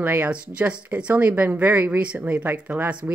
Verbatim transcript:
layouts. Just it's only been very recently, like the last week.